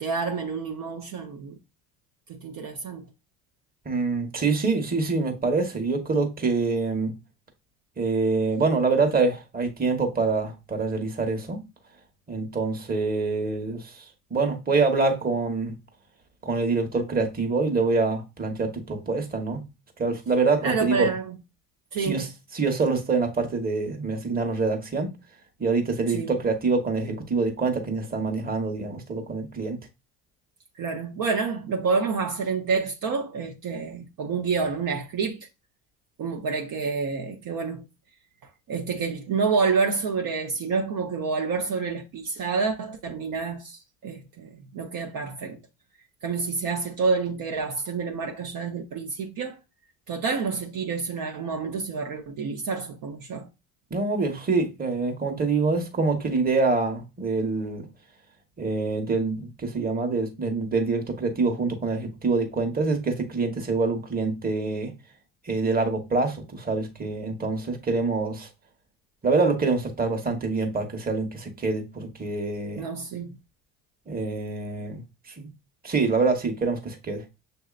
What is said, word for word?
te armen un emotion que esté interesante. Mm, sí, sí, sí, sí, me parece. Yo creo que, mm, eh, bueno, la verdad hay, hay tiempo para, para realizar eso. Entonces, bueno, voy a hablar con, con el director creativo y le voy a plantear tu propuesta, ¿no? Es que la verdad, como te Claro, digo, para... si yo, Sí, si yo solo estoy en la parte de, me asignaron redacción y ahorita es el director sí, creativo con el ejecutivo de cuenta que ya está manejando, digamos, todo con el cliente. claro. Bueno, lo podemos hacer en texto, este, como un guión, una script, como para que, que bueno, este, que no volver sobre, si no es como que volver sobre las pisadas, terminas, este, no queda perfecto. En cambio, si se hace toda la integración de la marca ya desde el principio, total, no se tira, eso en algún momento se va a reutilizar, supongo yo. No, obvio, sí, eh, como te digo, es como que la idea del, eh, del que se llama, del, del- del director creativo junto con el ejecutivo de cuentas, es que este cliente se vuelva un cliente eh, de largo plazo. Tú sabes que entonces queremos, la verdad lo queremos tratar bastante bien para que sea alguien que se quede, porque No, sí. eh, sí, sí, la verdad sí, queremos que se quede.